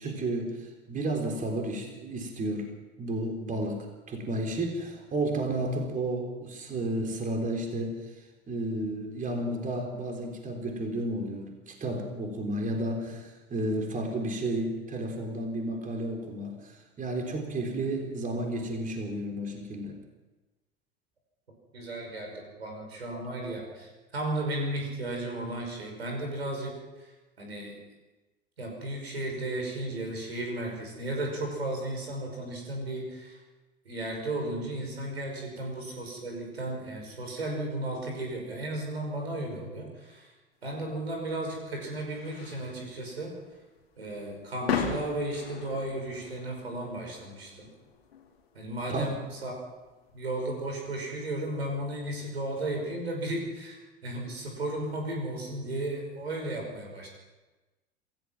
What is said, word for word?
Çünkü biraz da sabır iş- istiyor bu balık tutma işi. Oltanı atıp o sı- sırada işte e, yanımızda bazen kitap götürdüğüm oluyor. Kitap okuma ya da e, farklı bir şey, telefondan bir makale okuma. Yani çok keyifli zaman geçirmiş oluyorum o şekilde. Güzel geldi bu bana. Şu an var ya, tam da benim ihtiyacım olan şey. Ben de birazcık hani, ya büyük şehirde yaşayınca ya da şehir merkezinde ya da çok fazla insanla tanıştığım bir yerde olunca insan gerçekten bu sosyallikten, yani sosyal bir bunaltı geliyor. Ya en azından bana öyle oluyor. Ben de bundan birazcık kaçınabilmek için açıkçası e, kampçılığa ve işte doğa yürüyüşlerine falan başlamıştım. Hani madem Ta- sağ, yolda boş boş yürüyorum, ben bunu en iyisi doğada yapayım da bir sporum, hobim olsun diye öyle yapmaya başladım.